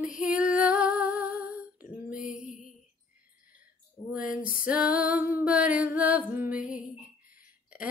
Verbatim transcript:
He loved me when somebody loved me.